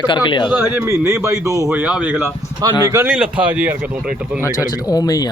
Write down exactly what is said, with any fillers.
ਕਰਕੇ ਲਿਆ ਹਜੇ ਮਹੀਨੇ ਹੀ ਬਾਈ ਦੋ ਹੋਏ ਆ ਵੇਖ ਲਾ ਆ ਨਿਕਲ ਨਹੀਂ ਲੱਥਾ ਜੀ ਯਾਰ ਕਦੋਂ ਟਰੈਕਟਰ ਤੋਂ ਨਿਕਲ ਗਿਆ ਉਵੇਂ ਹੀ ਆ